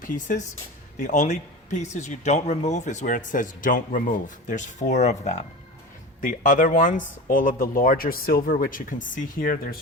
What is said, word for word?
pieces. The only pieces you don't remove is where it says don't remove. There's four of them. The other ones, all of the larger silver, which you can see here, there's